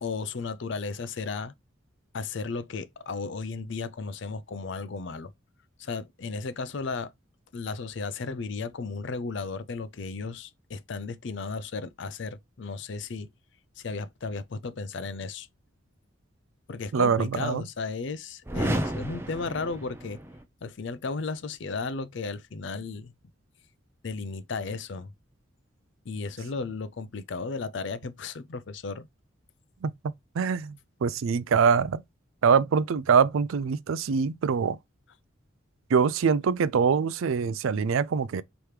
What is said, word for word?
o su naturaleza será hacer lo que a- hoy en día conocemos como algo malo. O sea, en ese caso la, la sociedad serviría como un regulador de lo que ellos están destinados a hacer. a hacer. No sé si, si habías, te habías puesto a pensar en eso, porque es La complicado, o verdad, sea, es, es, es un tema raro porque al fin y al cabo es la sociedad lo que al final delimita eso. Y eso es lo, lo complicado de la tarea que puso el profesor. pues sí, cada, cada punto, cada punto de vista sí, pero yo siento que todo se, se alinea como que